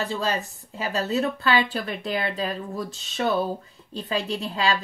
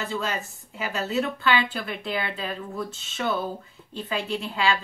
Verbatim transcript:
It was have a little part over there that would show if I didn't have